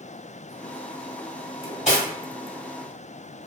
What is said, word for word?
(no speech)